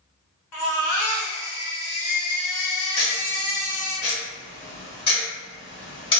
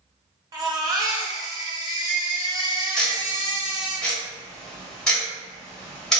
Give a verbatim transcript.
(no speech)